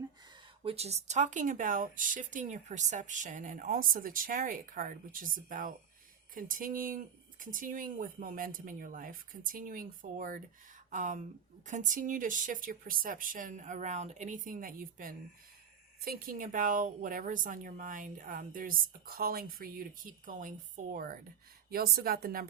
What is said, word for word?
which is talking about shifting your perception, and also the Chariot card, which is about continuing continuing with momentum in your life, continuing forward, um, continue to shift your perception around anything that you've been thinking about, whatever's on your mind. Um, there's a calling for you to keep going forward. You also got the number